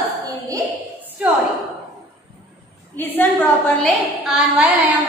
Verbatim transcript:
in the story. Listen properly, and while I am